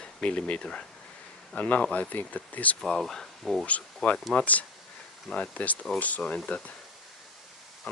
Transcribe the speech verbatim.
millimeter. And now I think that this valve moves quite much, and I test also in that